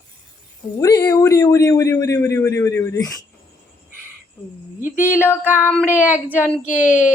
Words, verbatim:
উরে উরে উরে উরে উরে উরে উরে উরে উরে উড়ি দিল কামড়ে একজনকে।